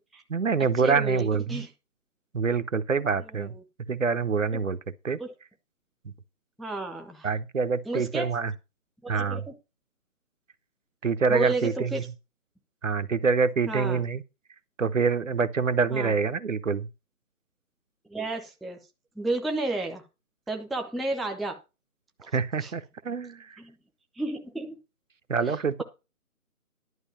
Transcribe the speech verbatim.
नहीं, नहीं अच्छे बुरा नहीं बोल रहे। बोलेंगे। बिल्कुल, सही बात है। हुँ, किसी के बारे में बुरा नहीं बोल सकते। उस हाँ, बाकी अगर टीचर मुझके मा बोलेंगे हाँ, तो टीचर अगर बोलेंगे तो पीटेंगे फिर हाँ, टीचर अगर पीटेंगी हाँ, नहीं, तो फिर बच्चों में डर नहीं हाँ, रहेगा ना बिल्कुल। यस, यस, बिल्कुल नहीं रहेगा, तभी तो अपने ही राजा। चलो फिर